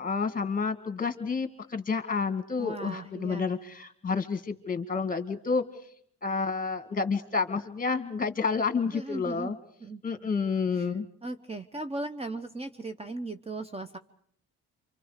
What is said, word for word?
Oh, sama tugas di pekerjaan itu, wah Wah, iya. bener-bener harus disiplin kalau nggak gitu, eee, nggak bisa maksudnya nggak jalan gitu Mhm mhm loh, mhm. mhm. Oke, Kak, boleh nggak maksudnya ceritain gitu suasa